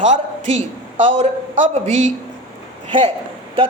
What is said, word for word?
हर थी और अब भी है